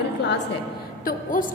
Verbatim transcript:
class है तो उस